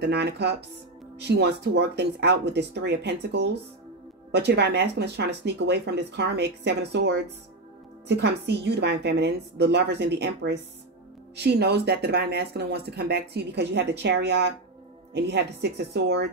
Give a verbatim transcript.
the Nine of Cups. She wants to work things out with this Three of Pentacles. But your Divine Masculine is trying to sneak away from this karmic Seven of Swords to come see you, Divine Feminines, the Lovers and the Empress. She knows that the Divine Masculine wants to come back to you because you have the Chariot and you have the Six of Swords.